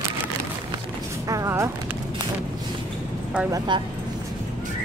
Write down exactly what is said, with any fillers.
Uh, sorry about that.